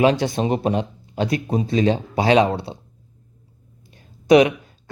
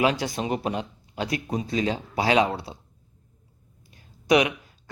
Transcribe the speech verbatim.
मुलांच्या संगोपनात अधिक गुंतलेल्या पाहायला आवडतात. तर